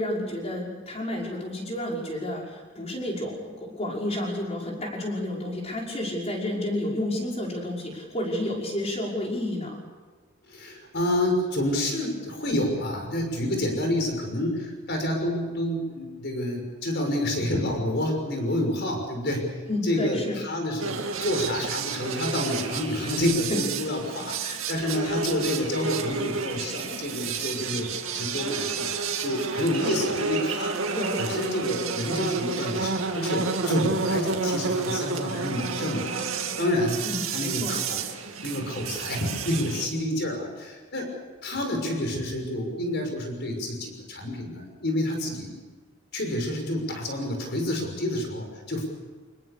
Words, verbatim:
让你觉得他卖这个东西，就让你觉得不是那种广义上的这种很大众的那种东西，他确实在认真的有用心做这个东西，或者是有一些社会意义呢？啊，总是会有吧。那举一个简单例子，可能大家都都这个知道那个谁老罗，那个罗永浩，对不对？嗯、这个他呢是做啥啥的时候，他到哪个地方这个都要夸，但是呢，他做这个交流以后，这个就是成功了，就很有意思，因为他本身这个人生的一段历程，而且对我来讲，其实还是很难以证明。当然，他那个口那个口才，那个犀利劲儿。那他呢，确确实实就应该说是对自己的产品呢，因为他自己确确实实就打造那个锤子手机的时候，就